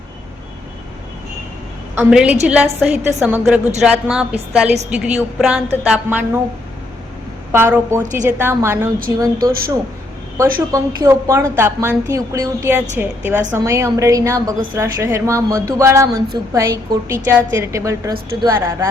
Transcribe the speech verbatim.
અમરેલી જિલ્લા સહિત સમગ્ર ગુજરાતમાં પિસ્તાલીસ ડિગ્રી ઉપરાંત તાપમાનનો પારો પહોંચી જતા માનવ જીવન તો શું પશુ પંખીઓ પણ તાપમાનથી ઉકળી ઉઠ્યા છે। તેવા સમયે અમરેલીના બગસરા શહેરમાં મધુબાળા મનસુખભાઈ કોટીચા ચેરિટેબલ ટ્રસ્ટ દ્વારા